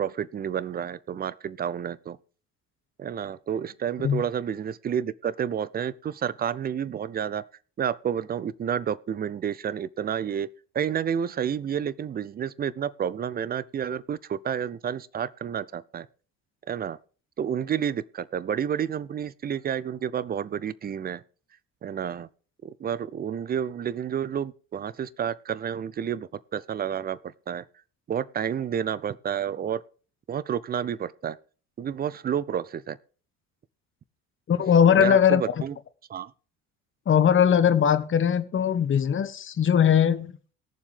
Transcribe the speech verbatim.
Profit नहीं बन रहा है, तो मार्केट डाउन है तो, है ना? तो इस टाइम पे हम्म, थोड़ा-सा बिज़नेस के लिए दिक्कतें बहुत हैं। एक तो सरकार ने भी बहुत ज़्यादा, मैं आपको बताऊँ, इतना डॉक्यूमेंटेशन, इतना ये, कहीं न कहीं वो सही भी है, लेकिन बिज़नेस में इतना प्रॉब्लम है ना कि अगर कोई छोटा इंसान स्टार्ट करना चाहता है, है ना? तो उनके लिए दिक्कत है। बड़ी-बड़ी कंपनीज़ के लिए क्या है कि उनके पास बहुत बड़ी टीम है, है ना? पर उनके, लेकिन जो लोग वहाँ से स्टार्ट कर रहे हैं उनके लिए बहुत पैसा लगाना पड़ता है, बहुत टाइम देना पड़ता है और बहुत रुकना भी पड़ता है, क्योंकि बहुत स्लो प्रोसेस है। तो मैं ओवरऑल आपको अगर बताऊँ, हाँ, ओवरऑल अगर बात करें तो बिजनेस जो है